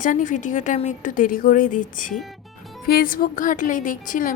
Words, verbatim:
জানি ভিডিওটা আমি একটু দেরি করেই দিচ্ছি। ফেসবুক ঘাটলেই দেখছিলাম